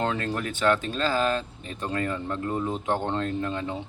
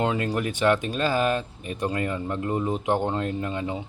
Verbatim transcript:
Morning ulit sa ating lahat. Ito ngayon, magluluto ako ngayon ng ano,